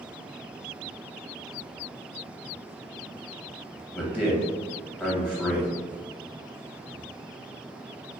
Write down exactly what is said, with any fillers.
But Dick, I'm afraid.